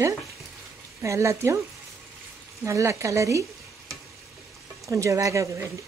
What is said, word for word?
எல்லாத்தையும் நல்லா கிளறி கொஞ்சம் வேக வேண்டி